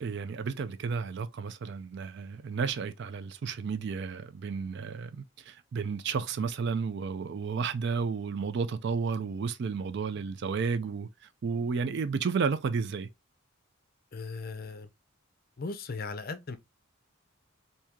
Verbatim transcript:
آآ يعني قابلت قبل كده علاقة مثلًا نشأت على السوشيال ميديا بين بين شخص مثلًا و وواحدة والموضوع تطوّر ووصل الموضوع للزواج و ويعني إيه بتشوف العلاقة دي إزاي؟ آآ بُص، هي على قد م